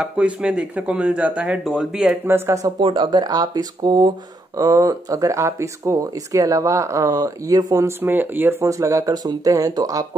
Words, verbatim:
आपको इसमें देखने को मिल जाता है डॉल्बी एटमॉस का सपोर्ट। अगर आप इसको अगर आप इसको इसके अलावा ईयरफोन्स में ईयरफोन्स लगाकर सुनते हैं तो आपको